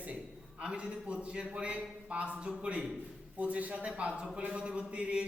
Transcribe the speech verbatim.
আমি যদি পঁচিশের পরে পাঁচ যোগ করি, পঁচিশ সাথে পাঁচ যোগ করলে কত হবে? তিরিশ।